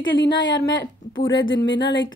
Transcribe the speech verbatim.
basically ना यार मैं पूरे दिन में ना लाइक